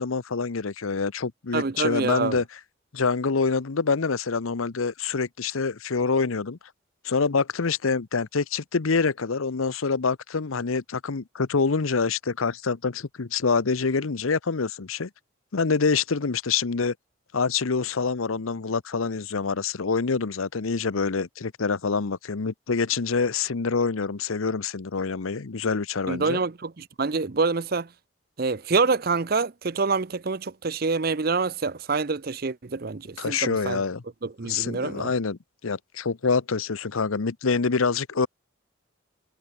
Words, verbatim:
zaman falan gerekiyor ya. Çok Tabii büyük bir şey. tabii Ve ben ya. de jungle oynadığımda ben de mesela normalde sürekli işte Fiora oynuyordum. Sonra baktım işte yani tek çiftte bir yere kadar. Ondan sonra baktım hani takım kötü olunca işte karşı taraftan çok güçlü A D C gelince yapamıyorsun bir şey. Ben de değiştirdim işte şimdi Archelios falan var. Ondan Vlad falan izliyorum ara sıra. Oynuyordum zaten. İyice böyle triklere falan bakıyorum. Mid'de geçince Syndra oynuyorum. Seviyorum Syndra oynamayı. Güzel bir çar Şimdi bence. oynamak çok güçlü. Bence bu arada mesela e, Fiora kanka kötü olan bir takımı çok taşıyamayabilir ama Sy- Syndra'ı taşıyabilir bence. Siz tabii Taşıyor Syndra ya. çok da bilmiyorum Sin- da. Aynen. Ya çok rahat taşıyorsun kanka. Mid lane'de birazcık